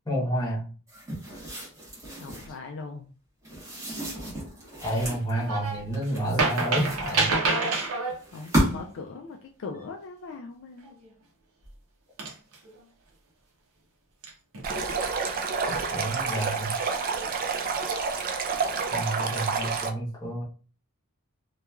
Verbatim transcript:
Nguồn hoa. Không phải luôn. Ôi không phải còn gì nó mở ra đâu. Không mở cửa mà cái cửa nó vào mà. Con cô.